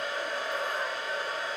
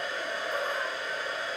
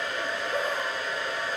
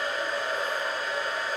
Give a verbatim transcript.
(no speech)